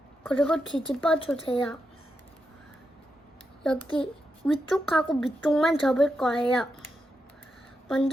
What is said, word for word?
그리고 뒤집어 주세요. 여기 위쪽하고 밑쪽만 접을 거예요. 먼저